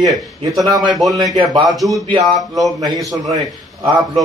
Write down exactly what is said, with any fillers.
इतना मैं बोलने के बावजूद भी आप लोग नहीं सुन रहे। आप लोग